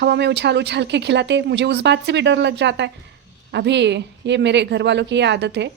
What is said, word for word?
हवा में उछाल उछाल के खिलाते हैं, मुझे उस बात से भी डर लग जाता है। अभी ये मेरे घर वालों की ये आदत है,